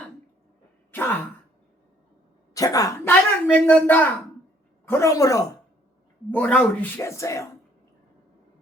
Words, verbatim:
자, 제가 나는 믿는다. 그러므로 뭐라 그러시겠어요?